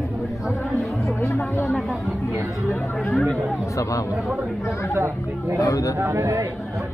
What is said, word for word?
सभा